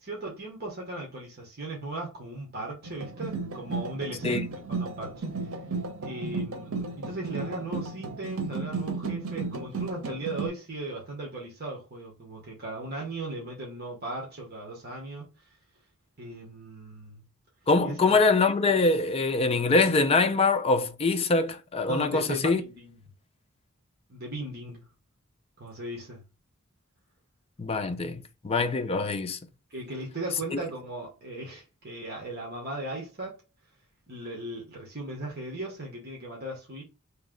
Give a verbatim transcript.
cierto tiempo sacan actualizaciones nuevas como un parche, ¿viste? Como un D L C, sí. Con un parche. Y entonces le agregan nuevos ítems, le agregan nuevos jefes, como incluso hasta el día de hoy sigue bastante actualizado el juego, como que cada un año le meten un nuevo parche o cada dos años. Eh, ¿Cómo, ¿Cómo era el nombre eh, en inglés? The Nightmare of Isaac, una no, cosa de, así. The Binding, como se dice. Binding, Binding of Isaac. Que, que la historia cuenta sí. como eh, que la mamá de Isaac le, le, recibe un mensaje de Dios en el que tiene que matar a su,